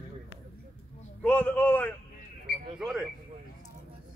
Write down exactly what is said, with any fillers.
Gol, ovaj, gore.